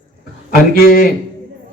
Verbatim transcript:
आणखी